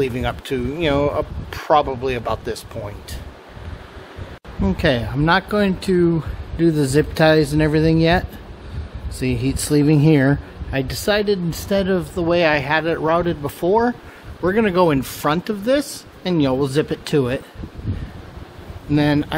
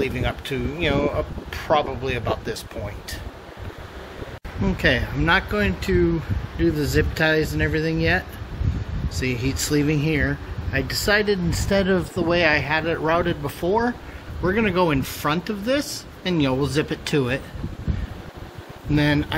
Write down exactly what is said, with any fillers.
leading up to, you know, uh, probably about this point. Okay, I'm not going to do the zip ties and everything yet. See, heat sleeving here. I decided instead of the way I had it routed before, we're going to go in front of this and, you know, we'll zip it to it. And then I